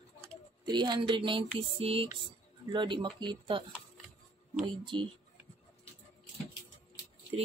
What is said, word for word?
three hundred ninety-six. Wala, di makita. May G.